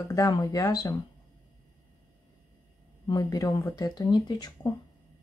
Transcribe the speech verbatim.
Когда мы вяжем, мы берем вот эту ниточку